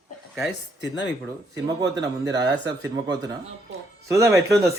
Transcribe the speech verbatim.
guys తిన్నాం ఇప్పుడు సినిమాకి పోతున్నాం, ముందు రాజాసాబ్ సినిమాకి పోతున్నాం, చూద్దాం ఎట్లుందో